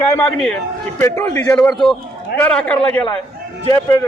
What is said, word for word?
काय मागणी आहे की पेट्रोल डिझेलवर जो कर आकारला गेलाय, जे